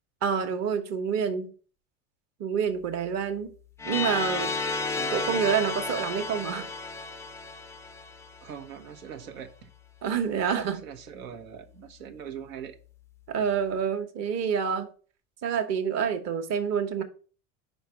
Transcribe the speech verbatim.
Ờ, đúng rồi, chú Nguyền, chú Nguyền của Đài Loan. Nhưng mà cậu không nhớ là nó có sợ lắm hay không hả? Không, nó nó sẽ là sợ đấy. Ờ, thế Nó à? sẽ là sợ và nó sẽ nội dung hay đấy. Ờ, ờ, thế thì ờ, chắc là tí nữa để tớ xem luôn cho nào.